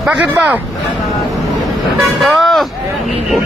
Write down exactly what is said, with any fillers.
Bakit ba? Oo.